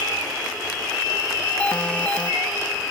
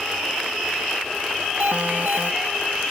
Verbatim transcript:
(no speech)